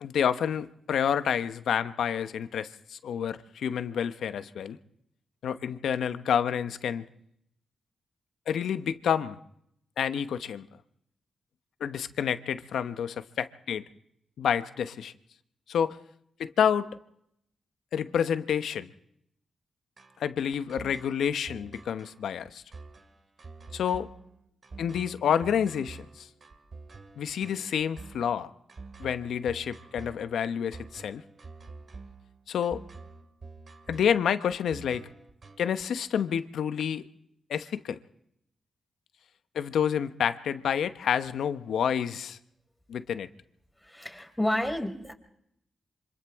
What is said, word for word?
They often prioritize vampires' interests over human welfare as well. You know, internal governance can really become an echo chamber, disconnected from those affected by its decisions. So, without representation, I believe regulation becomes biased. So, in these organizations, we see the same flaw when leadership kind of evaluates itself. So, at the end, my question is like, can a system be truly ethical if those impacted by it has no voice within it? While